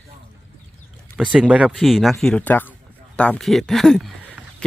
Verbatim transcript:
ไปเซ็งใบขับขี่นะขี่รถจักรตามเขต